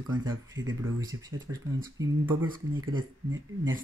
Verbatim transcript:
do końca, przyjdę, bo chcę przetrwać koniec filmu, po prostu nie nesse